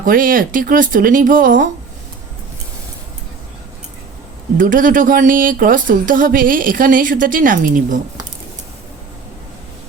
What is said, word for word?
করে একটি ক্রস তুলে নিব। দুটো দুটো ঘর নিয়ে ক্রস তুলতে হবে। এখানে সুতাটি নামিয়ে নিব।